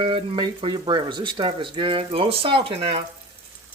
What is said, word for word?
Good meat for your breakfast. This stuff is good. A little salty now.